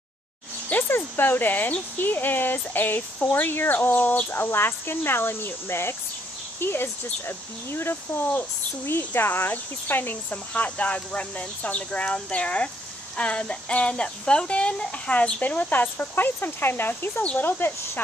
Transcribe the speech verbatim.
This is Bowden. He is a four-year-old Alaskan Malamute mix. He is just a beautiful, sweet dog. He's finding some hot dog remnants on the ground there. Um, and Bowden has been with us for quite some time now. He's a little bit shy.